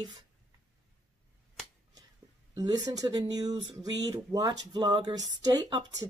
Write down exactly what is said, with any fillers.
listen to the news, read, watch vloggers, stay up to